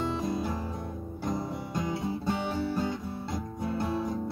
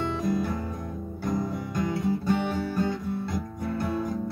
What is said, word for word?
(no speech)